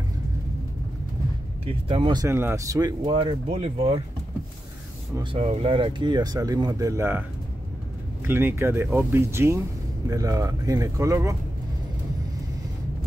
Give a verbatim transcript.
Aquí estamos en la Sweetwater Boulevard. Vamos a hablar aquí, ya salimos de la clínica de O B G Y N de la ginecólogo.